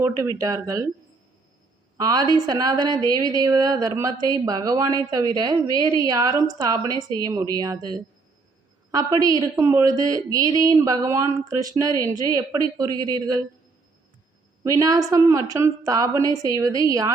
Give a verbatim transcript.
போட்டுவிட்டார்கள். ஆதி சனாதன தேவி தேவதா தர்மத்தை பகவானை தவிர வேறு யாரும் ஸ்தாபனை செய்ய முடியாது. அப்படி இருக்கும் பொழுது கீதையின் பகவான் கிருஷ்ணர் என்று எப்படி கூறுகிறீர்கள்? விநாசம் மற்றும் ஸ்தாபனை செய்வது யார்